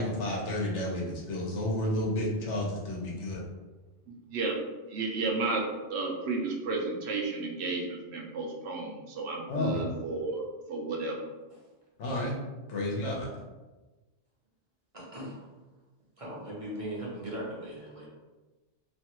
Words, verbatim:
five thirty, that way it can spill us over a little bit, Charles will still be good. Yeah, yeah, yeah my uh, previous presentation engagement's been postponed, so I'm good uh, for, for whatever. All right, praise God. I don't, maybe me and him can get our debate in later.